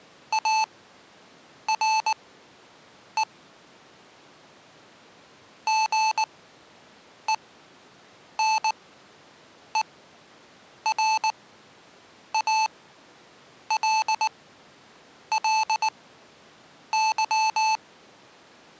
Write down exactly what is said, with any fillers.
(no speech)